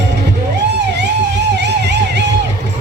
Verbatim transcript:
(no speech)